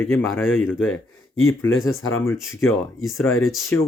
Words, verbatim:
에게 말하여 이르되 이 블레셋 사람을 죽여 이스라엘의 치욕을